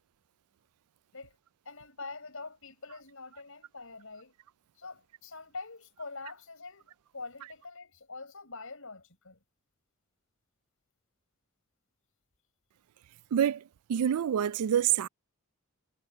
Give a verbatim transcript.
Like an empire without people is not an empire, right? So sometimes collapse isn't political, it's also biological. But you know what's the sad?